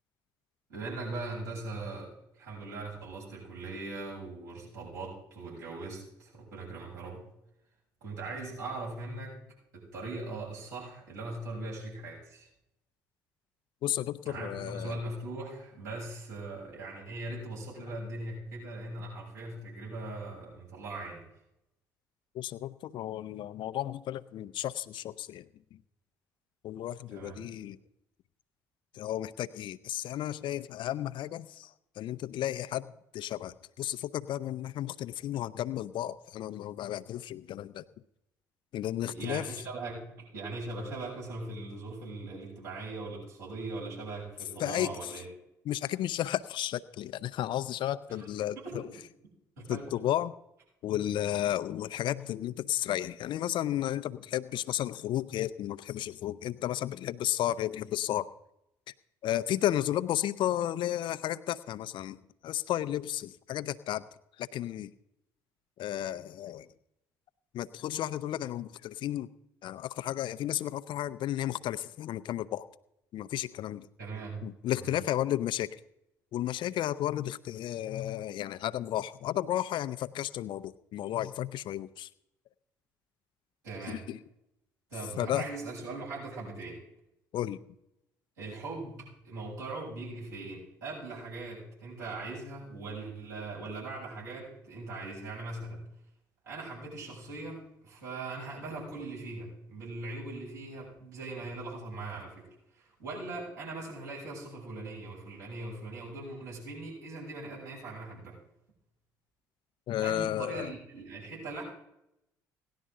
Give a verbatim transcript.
بما انك بقى هندسة، الحمد لله انا خلصت الكلية وارتبطت واتجوزت، ربنا يكرمك يا رب. كنت عايز اعرف منك الطريقة الصح اللي انا اختار بيها شريك حياتي. بص يا انا دكتور. عارف انه سؤال مفتوح، بس آه، يعني ايه، يا ريت تبسط لي بقى الدنيا كده، لان انا حرفيا في تجربة مطلعة عيني. بص يا دكتور، هو الموضوع مختلف من شخص لشخص يعني. كل واحد بيبقى تمام. ليه هو محتاج ايه، بس انا شايف اهم حاجه ان انت تلاقي حد شبهك. بص، فكك بقى من ان احنا مختلفين وهنكمل بعض، انا ما بعترفش بالكلام ده لان يعني ايه الاختلاف شبهك؟ يعني ايه شبهك شبهك مثلا في الظروف ال- الاجتماعية ولا الاقتصادية، ولا شبهك في في اي، الطباع، ولا ايه؟ مش اكيد مش شبهك في الشكل يعني. انا قصدي شبهك في ال- في الطباع وال... والحاجات ان انت تستريح. يعني مثلا انت ما بتحبش مثلا الخروج، هي ما بتحبش الخروج. انت مثلا بتحب السهر، هي بتحب السهر. آه، في تنازلات بسيطة لحاجات تافهة، مثلا ستايل لبس، الحاجات دي هتتعدي. لكن آه، ما تدخلش واحدة تقول لك انا مختلفين. يعني اكتر حاجة، يعني في ناس يقول لك اكتر حاجة بتبان ان هي مختلفة احنا بنكمل بعض. ما فيش الكلام ده. تمام. الاختلاف تمام. هيولد مشاكل، والمشاكل هتولد اخت... آه، يعني عدم راحة. عدم راحة يعني فركشت الموضوع، الموضوع يفركش ويبوظ. تمام. طب انا فده، عايز اسال سؤال محدد حبتين. قول لي. الحب موقعه بيجي فين؟ قبل حاجات انت عايزها ولا ولا بعد حاجات انت عايزها؟ يعني مثلا انا حبيت الشخصيه، فانا هقبلها بكل اللي فيها، بالعيوب اللي فيها زي ما هي. ده اللي حصل معايا على فكره. ولا انا مثلا هلاقي فيها الصفه الفلانيه والفلانيه والفلانيه ودول مناسبيني، اذا دي بني ادم ينفع ان انا احبها. انهي الطريقه، آه، ال- الحته اللي